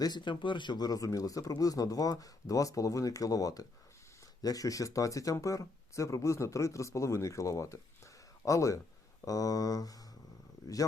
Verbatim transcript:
десять ампер, щоб ви розуміли, це приблизно два-два з половиною кіловати. Якщо шістнадцять ампер, це приблизно три-три з половиною кіловати. Але е, я